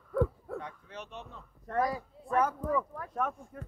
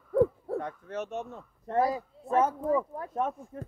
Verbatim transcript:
Как тебе удобно? Шапку, шапку,